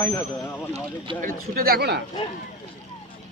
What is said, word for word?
ছুটে দেখো না।